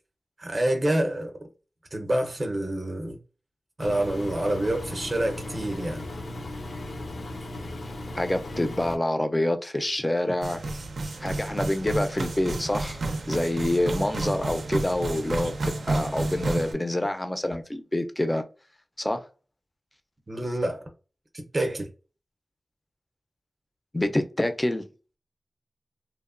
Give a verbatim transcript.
حاجة بتتباع في ال- على العربيات في الشارع كتير يعني. حاجة بتتباع على العربيات في الشارع. حاجة احنا بنجيبها في البيت، صح؟ زي منظر او كده، او لو بتبقى او بن- بنزرعها مثلا في البيت كده، صح؟ لا، بتتاكل. بتتاكل.